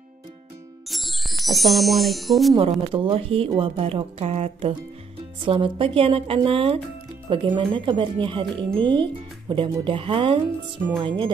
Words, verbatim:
Assalamualaikum warahmatullahi wabarakatuh. Selamat pagi anak-anak. Bagaimana kabarnya hari ini? Mudah-mudahan semuanya